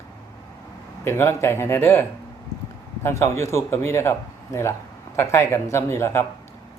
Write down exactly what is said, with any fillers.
เป็นกำลังใจให้แน่เด้อทางช่อง YouTube ก็มีด้วยครับนี่ล่ะทักทายกันซ้ำนี่ล่ะครับ